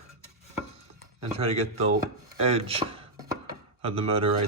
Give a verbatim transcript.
and try to get the edge of the motor right